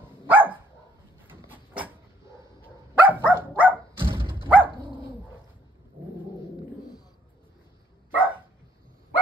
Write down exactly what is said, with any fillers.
(no speech)